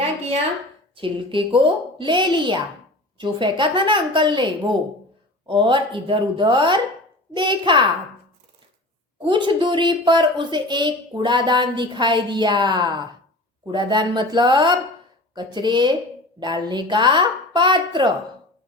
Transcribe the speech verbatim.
क्या किया, छिलके को ले लिया, जो फेंका था ना अंकल ने वो, और इधर उधर देखा। कुछ दूरी पर उसे एक कूड़ादान दिखाई दिया। कूड़ादान मतलब कचरे डालने का पात्र।